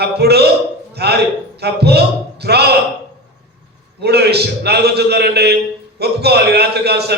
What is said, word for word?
తప్పుడు దారి, తప్పు త్రోవ. మూడో విషయం నాలుగో చూద్దారండి. ఒప్పుకోవాలి రాత్రి కాస్త